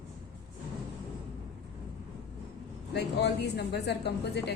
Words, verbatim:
Like all these numbers are composite